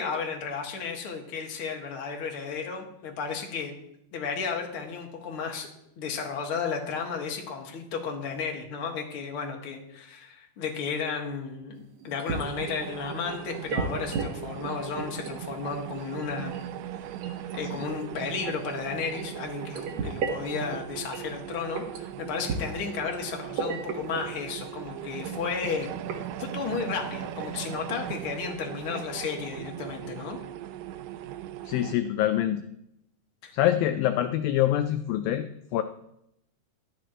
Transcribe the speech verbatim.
A ver, en relación a eso de que él sea el verdadero heredero, me parece que debería haber tenido un poco más desarrollada la trama de ese conflicto con Daenerys, ¿no? De que, bueno, que, de que eran, de alguna manera eran amantes, pero ahora se transformaba, Jon se transformaba como en una, eh, como un peligro para Daenerys, alguien que lo, que lo podía desafiar al trono. Me parece que tendrían que haber desarrollado un poco más eso, como que fue, fue todo muy rápido, como que se notaba que querían terminar la serie directamente, ¿no? Sí, sí, totalmente. ¿Sabes qué? La parte que yo más disfruté fue